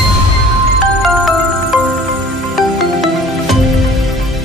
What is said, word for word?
(no speech)